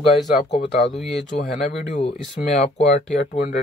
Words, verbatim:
guys आपको बता दूं ये जो है ना वीडियो, इसमें आपको R T R two hundred